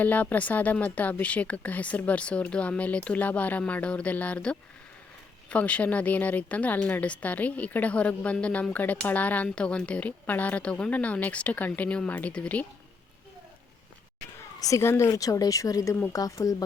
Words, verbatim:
ಎಲ್ಲ ಪ್ರಸಾದ ಮತ್ತು ಅಭಿಷೇಕಕ್ಕೆ ಹೆಸರು ಬರ್ಸೋರ್ದು, ಆಮೇಲೆ ತುಲಾಭಾರ ಮಾಡೋರ್ದೆಲ್ಲಾರ್ದು ಫಂಕ್ಷನ್ ಅದೇನಾರು ಇತ್ತಂದ್ರೆ ಅಲ್ಲಿ ನಡೆಸ್ತಾರೆ ರೀ. ಈ ಕಡೆ ಹೊರಗೆ ಬಂದು ನಮ್ಮ ಕಡೆ ಪಳಾರ ಅಂತ ತೊಗೊತೀವಿ ರೀ. ಪಳಾರ ತೊಗೊಂಡು ನಾವು ನೆಕ್ಸ್ಟ್ ಕಂಟಿನ್ಯೂ ಮಾಡಿದ್ವಿ ರೀ. ಸಿಗಂದೂರು ಚೌಡೇಶ್ವರಿದು ಮುಖ ಫುಲ್